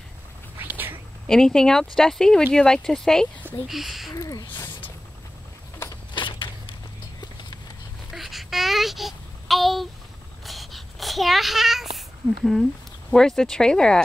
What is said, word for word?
Anything else, Desi, would you like to say? Ladies first. Uh, a trailer house. Mm-hmm. Where's the trailer at?